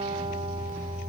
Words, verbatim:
(no speech)